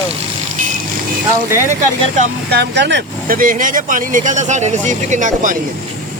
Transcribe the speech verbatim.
ਆਹੋ ਡੇ ਨੇ ਕਾਰੀਗਰ ਕੰਮ ਕੰਮ ਕਰਨ ਤੇ ਵੇਖਦੇ ਜੇ ਪਾਣੀ ਨਿਕਲਦਾ ਸਾਡੇ ਨਸੀਬ 'ਚ ਕਿੰਨਾ ਕੁ ਪਾਣੀ ਹੈ।